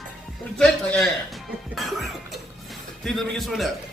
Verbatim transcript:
Say it like, yeah. Teeth, let me get some of that.